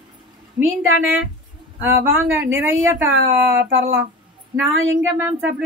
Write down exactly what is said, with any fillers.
மீன் தானே வாங்க நிறைய த தரலாம். நான் எங்க மேம் சாப்பிடுவேன்?